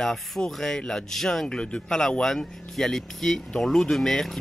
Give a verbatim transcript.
La forêt, la jungle de Palawan qui a les pieds dans l'eau de mer. Qui